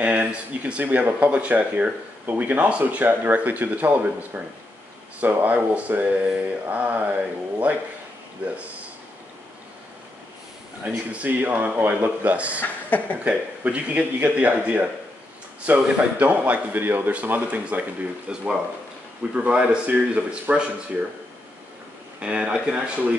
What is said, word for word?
And you can see we have a public chat here, but we can also chat directly to the television screen. So I will say, I like this. And you can see on, oh, I look thus. Okay, but you can get, you get the idea. So if I don't like the video, there's some other things I can do as well. We provide a series of expressions here, and I can actually